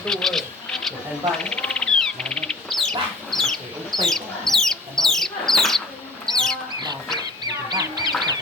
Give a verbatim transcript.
Ba.